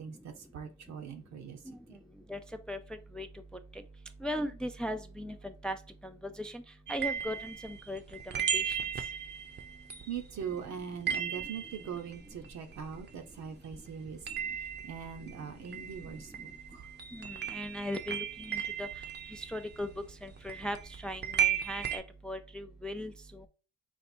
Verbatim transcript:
things that spark joy and curiosity. Mhm. That's a perfect way to put it. Well, this has been a fantastic conversation. I have gotten some great recommendations. Me too, and I'm definitely going to check out that sci-fi series and uh, Andy Weir's book. Hmm, and I'll be looking into the historical books and perhaps trying my hand at poetry will soon.